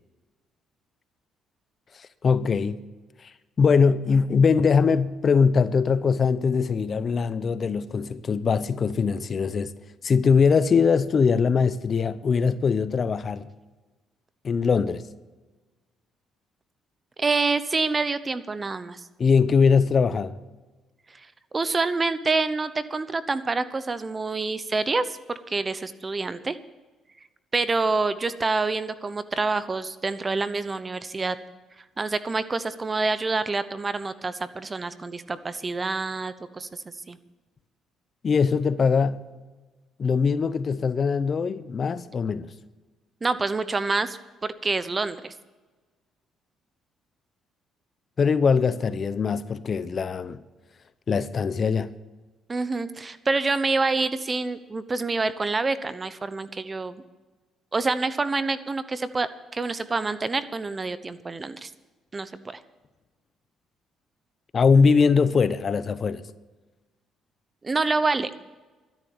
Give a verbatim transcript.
Ok. Bueno, y ven, déjame preguntarte otra cosa antes de seguir hablando de los conceptos básicos financieros. Es, si te hubieras ido a estudiar la maestría, hubieras podido trabajar en Londres. Eh, sí, medio tiempo nada más. ¿Y en qué hubieras trabajado? Usualmente no te contratan para cosas muy serias porque eres estudiante, pero yo estaba viendo como trabajos dentro de la misma universidad. No sé, como hay cosas como de ayudarle a tomar notas a personas con discapacidad o cosas así. ¿Y eso te paga lo mismo que te estás ganando hoy, más o menos? No, pues mucho más porque es Londres. Pero igual gastarías más porque es la, la estancia allá. Ujú. Pero yo me iba a ir sin, pues me iba a ir con la beca. No hay forma en que yo, o sea, no hay forma en el- uno que se pueda, que uno se pueda mantener con un medio tiempo en Londres. No se puede. Aún viviendo fuera, a las afueras. No lo vale.